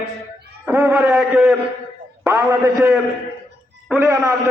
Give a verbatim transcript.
ওভারে একে বাংলাদেশে তুলে আনার